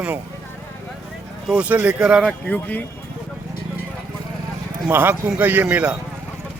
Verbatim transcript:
तो उसे लेकर आना, क्योंकि महाकुंभ का ये मेला